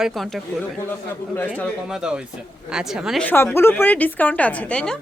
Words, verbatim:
Contact করবেন। আচ্ছা, মানে সবগুলোর উপরে ডিসকাউন্ট আছে তাই না?